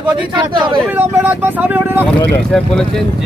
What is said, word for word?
বলেছেন